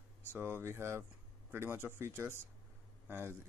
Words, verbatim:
So we have pretty much of features, as